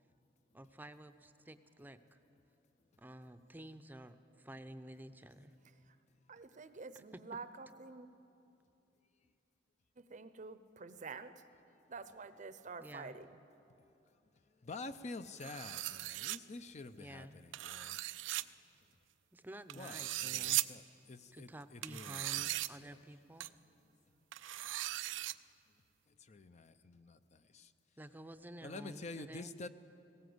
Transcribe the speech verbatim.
or five or six like uh, teams are fighting with each other? I think it's lack of thing, thing to present. That's why they start yeah. fighting. But I feel sad, man. This, this shouldn't be yeah. happening. It's not well, nice, you know, it's, to it, talk it, behind it, other people. It's really not, not nice. Like I was in a But let me tell you, today. this that